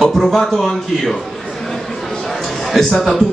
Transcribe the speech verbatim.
Ho provato anch'io. È stata tutta